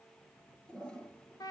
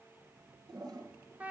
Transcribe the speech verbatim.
(no speech)